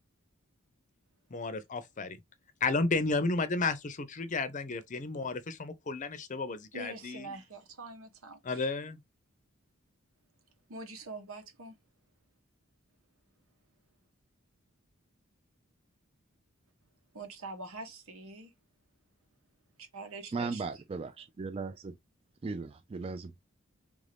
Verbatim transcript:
معارف آفرین. الان بنیامین اومده مهسا شکری رو گردن گرفت، یعنی معارفه شما کلا اشتباه بازی کردی. تایم تمام. آره موجی صحبت کن. موج تبا هستی؟ چالش من بله ببخشید یه لحظه میدونم یه لحظه